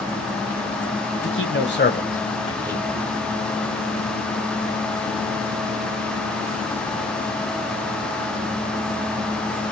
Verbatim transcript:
To keep no servant.